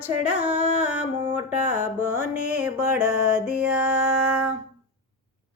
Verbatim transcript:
વાછડા મોટા બને બળદિયા.